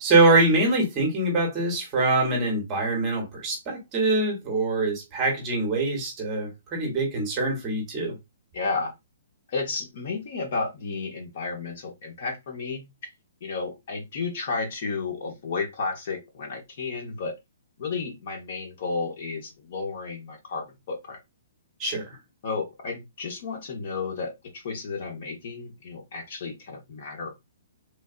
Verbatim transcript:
So, are you mainly thinking about this from an environmental perspective, or is packaging waste a pretty big concern for you too? Yeah, it's mainly about the environmental impact for me. You know, I do try to avoid plastic when I can, but really my main goal is lowering my carbon footprint. Sure. So I just want to know that the choices that I'm making, you know, actually kind of matter.